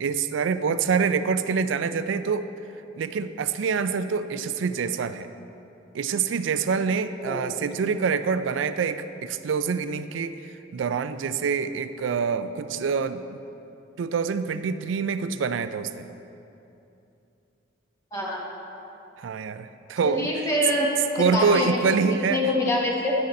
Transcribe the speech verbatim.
इस सारे बहुत सारे रिकॉर्ड्स के लिए जाने जाते हैं तो, लेकिन असली आंसर तो यशस्वी जायसवाल है। यशस्वी जायसवाल ने सेंचुरी का रिकॉर्ड बनाया था एक एक्सप्लोसिव इनिंग के दौरान, जैसे एक आ, कुछ टू थाउजेंड ट्वेंटी थ्री में कुछ बनाया था उसने। हाँ। हाँ यार, तो चलिए फिर स्कोर तो इक्वल ही कितना है। देखने को मिला वैसे।